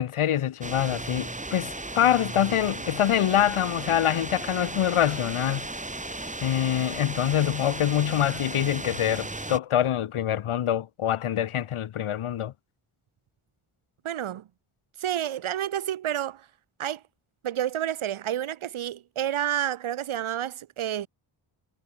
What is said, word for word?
En serio, ese chimbas así. Pues, parce, estás en, estás en LATAM, o sea, la gente acá no es muy racional. Eh, entonces supongo que es mucho más difícil que ser doctor en el primer mundo o atender gente en el primer mundo. Bueno, sí, realmente sí, pero hay, pues yo he visto varias series. Hay una que sí era, creo que se llamaba